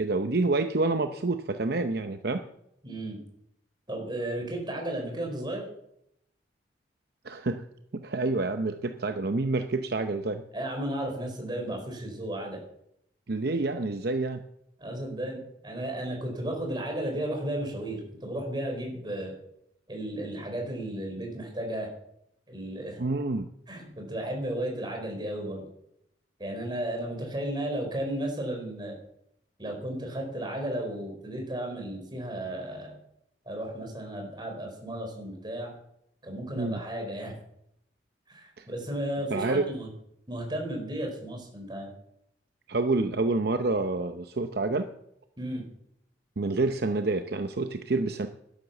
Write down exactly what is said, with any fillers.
كده، ودي هوايتي وأنا مبسوط، فتمام يعني، فاهم؟ امم. طب آه، ركبت عجل قبل كده وانت صغير؟ أيوه يا عم ركبت عجل، ومين ما ركبش عجل طيب؟ ايه يا عم، انا اعرف ناس صدقني ما بيعرفوش يسوقوا عجل. ليه يعني؟ إزاي يعني؟ اه صدقني، انا انا كنت باخد العجله دي اروح بيها مشاوير، كنت بروح بيها اجيب آه، ال- الحاجات اللي البيت محتاجها. ال... امم. كنت بحب هوايه العجل دي قوي برضه. يعني انا انا متخيل انها لو كان مثلا، لو كنت خدت العجله وابتديت اعمل فيها، اروح مثلا ابقى أبقى في ماراثون بتاع، كان ممكن ابقى امم. حاجه يعني. بس ما أنت فيش حد عارف، مه- مهتم بديت في مصر، انت عارف. أول أول مرة سوقت عجل امم. من غير سندات، لأن سوقت كتير بسندات.